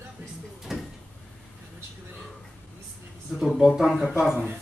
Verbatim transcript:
Вот эта вот болтанка тазом.